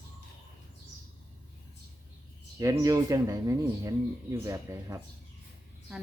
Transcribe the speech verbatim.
เห็นอยู่จังไดแม่นี่เห็นอยู่แบบใดครับ